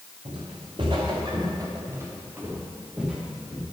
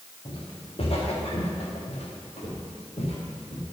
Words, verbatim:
(no speech)